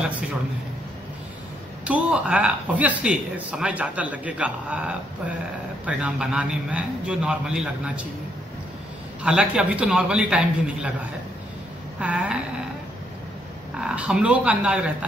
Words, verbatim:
सड़क से जोड़ना है। तो ऑब्वियसली समय ज़्यादा लगेगा परिणाम बनाने में, जो नॉर्मली लगना चाहिए। हालांकि अभी तो नॉर्मली टाइम भी नहीं लगा है। आ, आ, हम लोगों का अंदाज रहता है